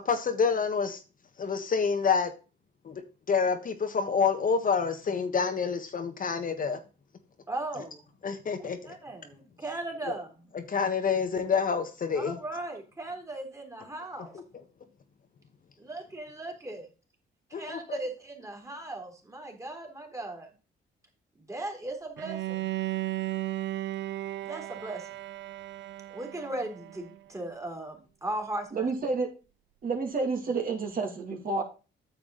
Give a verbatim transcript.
Pastor Dillon was was saying that there are people from all over. Saint Daniel is from Canada. Oh, Canada. Canada is in the house today. All right, Canada is in the house. Look it, look it. Canada is in the house. My God, my God. That is a blessing. That's a blessing. We're getting ready to, to uh, our hearts. Let me say that. Let me say this to the intercessors before